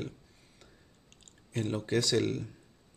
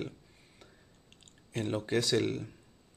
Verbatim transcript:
en lo que es el,